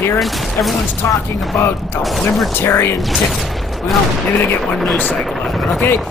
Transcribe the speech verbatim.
Hearing everyone's talking about the libertarian ticket. Well, maybe they get one news cycle out of it, okay?